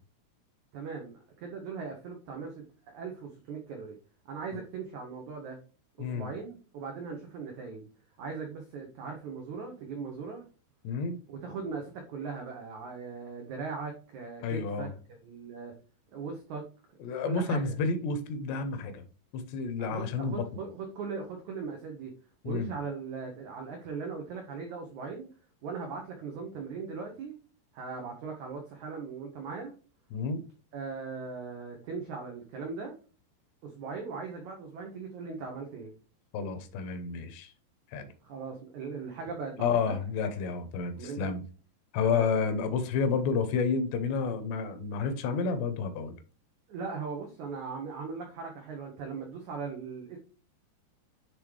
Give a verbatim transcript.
تمام كده دول هيقفلوا بتاع ألف وستمية كالوري. انا عايزك تمشي على الموضوع ده اسبوعين وبعدين هنشوف النتائج. عايزك بس تعرف المزوره، تجيب مزوره وتاخد مقاساتك كلها بقى، دراعك، كتفك، وسطك. بص انا بالنسبه لي وسط ده اهم حاجه، وسط عشان البطن. خد كل خد كل المقاسات دي وامشي على على الاكل اللي انا قلت لك عليه ده اسبوعين، وانا هبعت لك نظام تمرين دلوقتي هبعته لك على الواتس حالا وانت معايا. آه تمشي على الكلام ده اسبوعين، وعايزك بعد اسبوعين تيجي تقول لي انت عملت ايه. خلاص تمام ماشي حلو. خلاص الحاجه بقت اه جات لي اهو. تمام تسلم. هبقى ابص فيها برضو لو في اي تمرينه ما عرفتش اعملها برضو هبقى اقول لك. لا هو بص انا عامل لك حركه حلوه، انت لما تدوس على ال